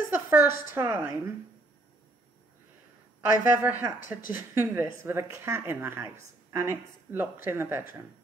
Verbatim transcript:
This is the first time I've ever had to do this with a cat in the house, and it's locked in the bedroom.